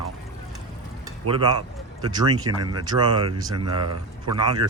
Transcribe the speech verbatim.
What about the drinking and the drugs and the pornography?